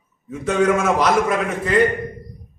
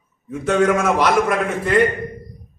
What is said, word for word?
యుద్ధ విరమణ వాళ్ళు ప్రకటిస్తే